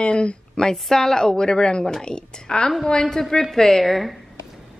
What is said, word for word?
and my salad or whatever I'm gonna eat. I'm going to prepare